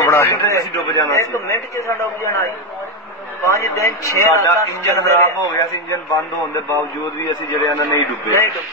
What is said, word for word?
ਬਣਾ ਅਸੀਂ ਡੁੱਬ ਜਾਣਾ ਸੀ। ਇੱਕ ਮਿੰਟ ਚ ਸਾਡਾ ਡੁੱਬ ਜਾਣਾ ਸੀ। ਪੰਜ ਦਿਨ ਛੇ ਸਾਡਾ ਇੰਜਨ ਖਰਾਬ ਹੋ ਗਿਆ ਸੀ। ਇੰਜਨ ਬੰਦ ਹੋਣ ਦੇ ਬਾਵਜੂਦ ਵੀ ਅਸੀਂ ਜਿਹੜੇ ਆ ਨਹੀਂ ਡੁੱਬੇ।